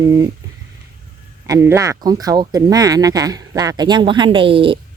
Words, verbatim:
อันรากของเขาขึ้นมานะคะรากก็ยังบ่ทันได้